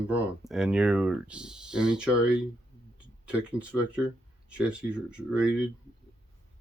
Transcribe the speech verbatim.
Braun. And you're N H R A tech inspector, chassis rated.